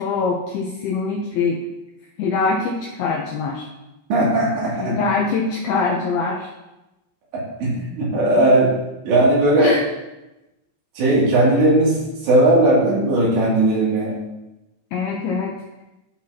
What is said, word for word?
O kesinlikle felaket çıkarcılar. Felaket çıkarcılar. Ee, Yani böyle şey kendilerini s- severler değil mi? Böyle kendilerini. Evet, evet.